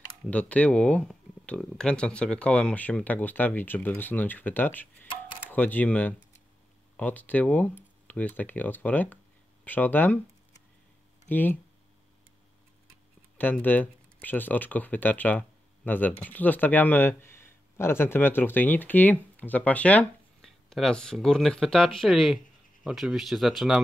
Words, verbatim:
do tyłu, tu, kręcąc sobie kołem, musimy tak ustawić, żeby wysunąć chwytacz. Wchodzimy od tyłu, tu jest taki otworek, przodem i tędy przez oczko chwytacza na zewnątrz. Tu zostawiamy parę centymetrów tej nitki w zapasie. Teraz górny chwytacz, czyli oczywiście zaczynamy